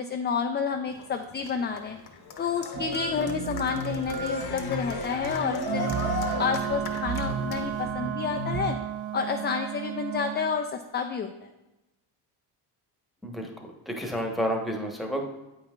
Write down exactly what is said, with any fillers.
जैसे नॉर्मल हम एक सब्ज़ी बना रहे हैं तो उसके लिए घर में सामान कहीं ना कहीं उपलब्ध रहता है और सिर्फ आस पास खाना उतना ही पसंद भी आता है और आसानी से भी बन जाता है और सस्ता भी होता है। बिल्कुल, देखिए समझ पा रहा हूँ आपकी समस्या को।